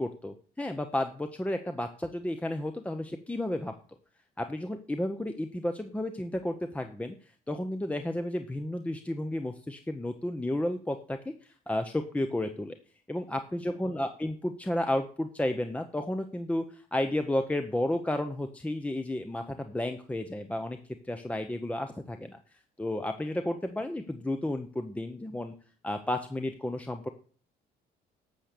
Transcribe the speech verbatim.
করতো, হ্যাঁ? বা পাঁচ বছরের একটা বাচ্চা যদি এখানে হতো তাহলে সে কিভাবে ভাবতো? আপনি যখন এভাবে করে ইতিবাচকভাবে চিন্তা করতে থাকবেন, তখন কিন্তু দেখা যাবে যে ভিন্ন দৃষ্টিভঙ্গি মস্তিষ্কের নতুন নিউরাল পথটাকে আ সক্রিয় করে তোলে। এবং আপনি যখন আ ইনপুট ছাড়া আউটপুট চাইবেন না, তখনও কিন্তু আইডিয়া ব্লকের বড় কারণ হচ্ছে এই যে এই যে মাথাটা ব্ল্যাংক হয়ে যায় বা অনেক ক্ষেত্রে আসলে আইডিয়াগুলো আসতে থাকে না। তো আপনি যেটা করতে পারেন একটু দ্রুত ইনপুট দিন। যেমন আ পাঁচ মিনিট কোনো সম্পর্ক